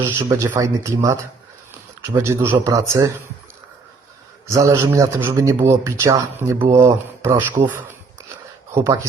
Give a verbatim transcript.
Czy będzie fajny klimat, czy będzie dużo pracy. Zależy mi na tym, żeby nie było picia, nie było proszków. Chłopaki